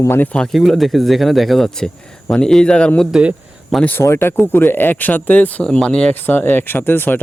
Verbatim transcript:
মানে ফাঁকিগুলো দেখে যেখানে দেখা যাচ্ছে মানে এই জায়গার মধ্যে মানে ছয়টা কুকুরে একসাথে মানে একসাথে ছয়টা